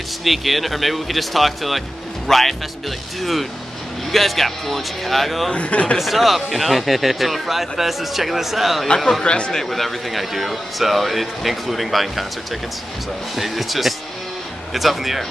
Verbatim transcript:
Sneak in, or maybe we could just talk to like Riot Fest and be like, dude, you guys got pool in Chicago? Look us up, you know? So if Riot Fest is checking this out, you know? I procrastinate with everything I do, so it, including buying concert tickets. So it, it's just, it's up in the air.